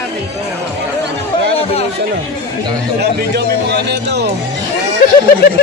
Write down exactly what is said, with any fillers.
Kaya na, bilog ka na. Video mo yung mga na ito.